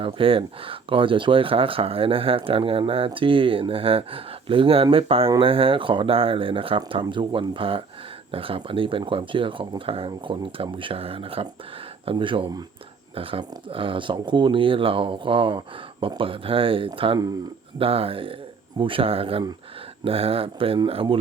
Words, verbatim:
เพศก็จะช่วยค้าขายนะฮะการงานหน้าที่นะฮะหรืองานไม่ปังนะฮะขอได้เลยนะครับทำทุกวันพระนะครับอันนี้เป็นความเชื่อของทางคนกัมพูชานะครับท่านผู้ชมนะครับสองคู่นี้เราก็มาเปิดให้ท่านได้บูชากันนะฮะเป็นอามุ